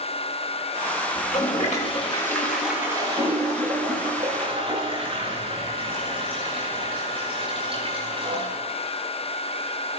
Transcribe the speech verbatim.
(no speech)